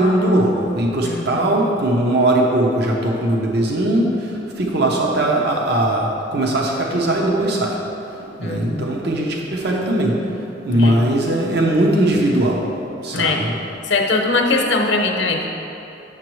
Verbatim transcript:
muito louco. Vim pro hospital, com uma hora e pouco já estou com o meu bebezinho, fico lá só até a, a, a começar a cicatrizar e depois saio. É, então tem gente que prefere também, mas é, é muito individual. Sabe? É, isso é toda uma questão para mim também.